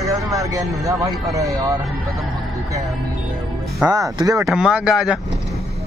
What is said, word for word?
मार गया नहीं जा भाई। अरे यार हम पे तो बहुत दुख है। हाँ तुझे बैठा मांग आजा।